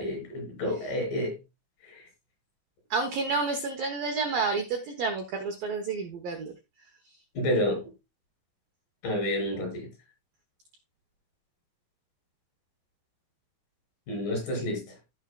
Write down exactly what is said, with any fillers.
Eh, co- eh, eh, Aunque no me está entrando la llamada, ahorita te llamo, Carlos, para seguir jugando. pero, a ver, un ratito. No estás lista.